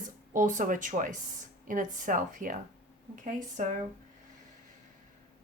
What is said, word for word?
is also a choice in itself here. Okay, so